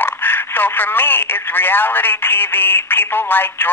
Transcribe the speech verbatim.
So for me, it's reality T V. People like